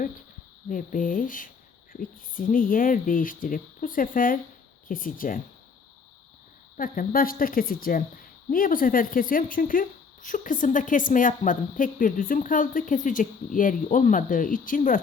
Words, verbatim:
dört ve beş. Şu ikisini yer değiştirip bu sefer keseceğim. Bakın başta keseceğim. Niye bu sefer kesiyorum? Çünkü şu kısımda kesme yapmadım. Tek bir düzüm kaldı. Kesecek yer olmadığı için burası